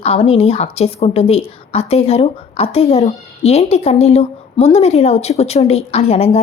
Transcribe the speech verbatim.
అవనిని హక్ చేసుకుంటుంది. అత్తయ్య గారు అత్తయ్య గారు ఏంటి కన్నీళ్ళు, ముందు మీరు ఇలా వచ్చి కూర్చోండి అని అనగా